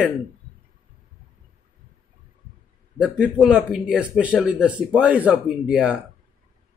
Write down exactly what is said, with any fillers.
the people of India, especially the Sipahis of India,